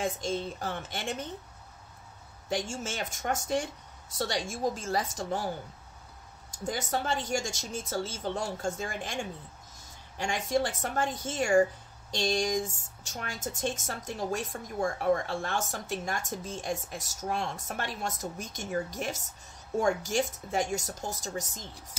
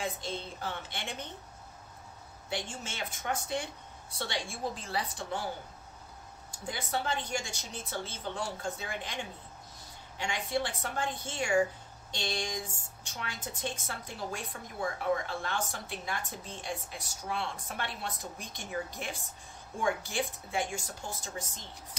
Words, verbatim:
as a um, enemy that you may have trusted so that you will be left alone. There's somebody here that you need to leave alone because they're an enemy. And I feel like somebody here is trying to take something away from you, or, or allow something not to be as, as strong. Somebody wants to weaken your gifts or a gift that you're supposed to receive.